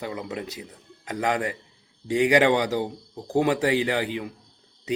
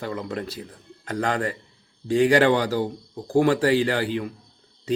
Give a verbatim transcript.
വാർത്ത വിളംബരം ചെയ്യുന്നത്. അല്ലാതെ ഭീകരവാദവും ഹുക്കൂമത്തെ ഇലാഹിയും